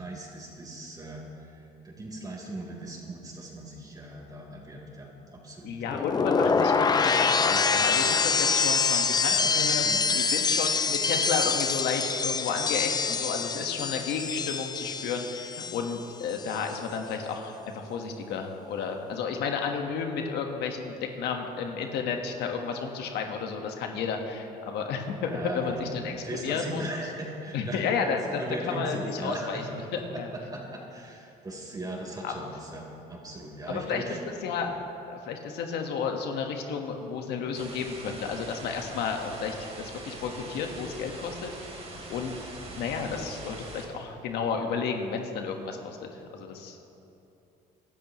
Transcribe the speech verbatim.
Des, des, der Dienstleistung oder des Guts, das man sich äh, da erwirbt. Ja, absolut. Ja, und man kann sich auch das jetzt schon von Bekannten gehört, die sind schon mit Tesla irgendwie so leicht irgendwo angeeckt und so, also es ist schon eine Gegenstimmung zu spüren und äh, da ist man dann vielleicht auch einfach vorsichtiger oder, also ich meine anonym mit irgendwelchen Decknamen im Internet da irgendwas rumzuschreiben oder so, das kann jeder, aber wenn man sich dann exponieren muss, ja, ja, das, das, da kann man nicht ausweichen. Das, ja, das hat schon was, ja, absolut. Ja, aber vielleicht ist das ja, vielleicht ist das ja so, so eine Richtung, wo es eine Lösung geben könnte. Also, dass man erstmal vielleicht das wirklich boykottiert, wo es Geld kostet. Und naja, das sollte vielleicht auch genauer überlegen, wenn es dann irgendwas kostet.